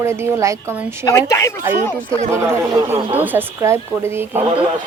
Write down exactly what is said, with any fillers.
করে দিও, like comment share, আর YouTube থেকে দেখে থাকলে কিন্তু সাবস্ক্রাইব করে দিয়ে কিন্তু